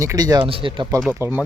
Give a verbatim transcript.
નીકળી જવાનું છે ટપ્પલ બપ્પલ મળે